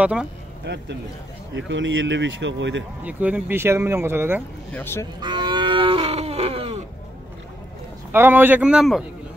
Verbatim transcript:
So'radimi? Aytdim. ikkovini ellik besh ga qo'ydi. ikkovini besh yarim millionga so'radi. Yaxshi. Agam o'zi kimdan bu?